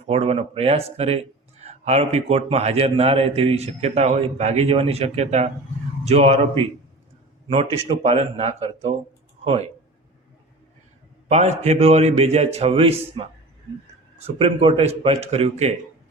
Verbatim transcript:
ફોડવાનો પ્રયાસ કરે, આરોપી કોર્ટમાં હાજર ના રહે તેવી શક્યતા હોય, ભાગી જવાની શક્યતા જો આરોપી નોટિસનું પાલન ના કરતો હોય. પાંચ ફેબ્રુઆરી બે હજાર છવ્વીસમાં સુપ્રીમ કોર્ટે સ્પષ્ટ કર્યું કે